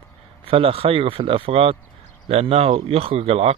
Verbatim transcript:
فلا خير في الإفراط، لأنه يخرج العقل